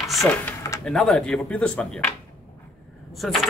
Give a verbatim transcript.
So another idea would be this one here. So instead